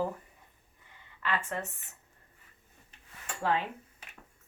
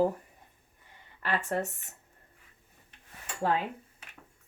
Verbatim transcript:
access line.